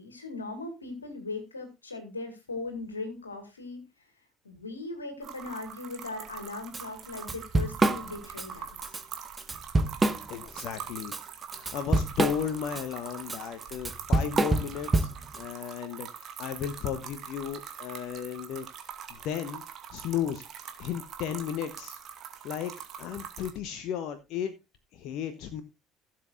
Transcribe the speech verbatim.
So normal people wake up, check their phone, drink coffee. We wake up and argue with our alarm clock like they personally betrayed us. Exactly. I was told my alarm that uh, five more minutes and I will forgive you, and uh, then snooze in ten minutes. Like, I'm pretty sure it hates me.